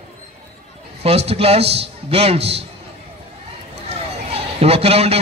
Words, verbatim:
First class girls. Walk around.